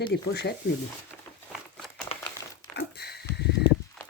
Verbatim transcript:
Hadi poşet mi bu? Hop.